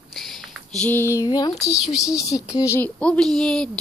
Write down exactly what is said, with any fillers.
J'ai eu un petit souci, c'est que j'ai oublié de